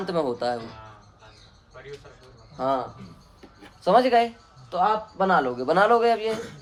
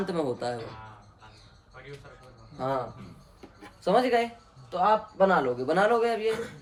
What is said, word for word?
अंत में होता है वो। हाँ समझ गए? तो आप बना लोगे बना लोगे अब ये